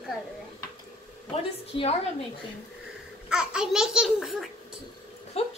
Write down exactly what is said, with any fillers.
What is Kiara making? I, I'm making cookies. Cookies?